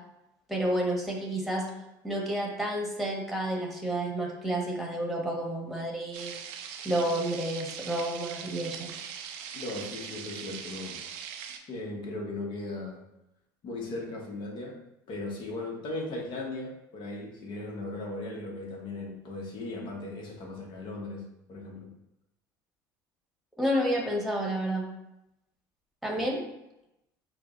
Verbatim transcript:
pero bueno, sé que quizás no queda tan cerca de las ciudades más clásicas de Europa como Madrid, Londres, Roma y eso. No, sí, sí, eso es cierto, no. Eh, creo que no queda muy cerca Finlandia, pero sí, bueno, también está Islandia, por ahí, si querés una aurora boreal, creo que ahí también podés ir, y aparte eso está más cerca de Londres, por ejemplo. No lo había pensado, la verdad. También